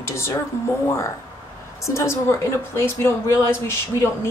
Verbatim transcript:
deserve more. Sometimes when we're in a place we don't realize we sh we don't need